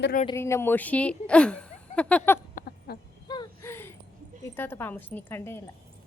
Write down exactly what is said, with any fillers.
ನೋಡ್ರಿ ನಮ್ಮ ಮುಷಿ ಇತ್ತ ಪಾಮುಷಿ ನೀ ಕಂಡೇ ಇಲ್ಲ